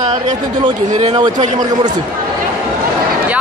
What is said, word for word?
Rétt undir lokin, þið reyna á tvekja marka forystu.